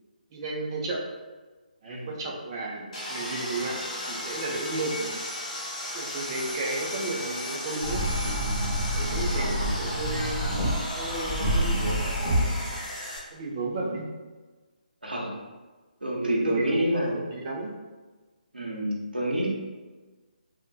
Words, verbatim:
đi ra ngay chậm. Đấy, quan trọng là mình nhìn thấy là thì sẽ là cái lưng mình chú thấy cái có được là cái con mũi cái mũi trẻ của tôi nó bị vướng vật đi. Không, ừ, thì tôi nghĩ là hay lắm. Ừ, tôi nghĩ